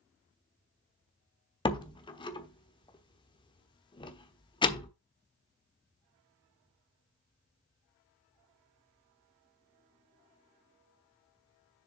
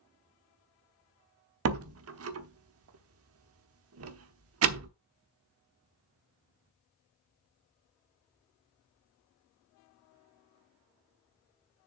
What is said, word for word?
(no speech)